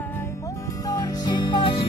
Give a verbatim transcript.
Motorci, pași